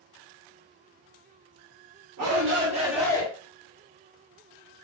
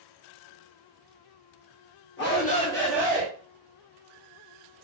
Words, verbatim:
Hold on,